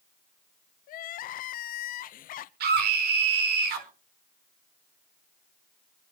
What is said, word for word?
(no speech)